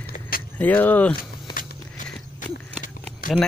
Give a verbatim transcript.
Ayo. Kena